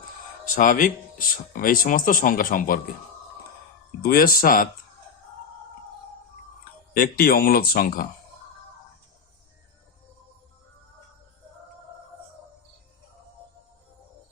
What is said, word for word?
স্বাভাবিক এই সমস্ত সংখ্যা সম্পর্কে। দুইয়ের সাত একটি অমূলত সংখ্যা।